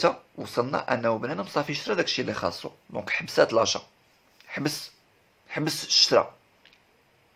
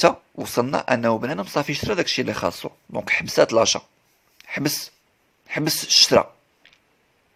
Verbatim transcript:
حتى وصلنا انه بنادم صافي شرا داكشي اللي خاصو. دونك حبسات لاشا، حبس حبس الشراء.